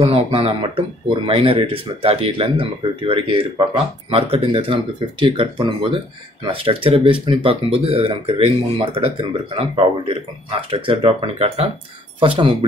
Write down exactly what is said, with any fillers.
நோக்கினா மட்டும் ஒரு minor radiation thirty எயிட்லேருந்து நம்ம ஃபிஃப்டி வரைக்கும் எதிர்பார்க்கலாம். மார்க்கெட் இந்த இடத்துல நமக்கு ஃபிஃப்டியை கட் பண்ணும்போது நம்ம ஸ்ட்ரக்சரை பேஸ் பண்ணி பார்க்கும்போது அது நமக்கு ரேஞ்ச் மவுண்ட் மார்க்கெட்டாக திரும்ப இருக்கலாம் ப்ராபபிலிட்டி இருக்கும். நான் ஸ்ட்ரக்சர் ட்ராப் பண்ணி காட்டினா ஃபர்ஸ்ட் நம்ம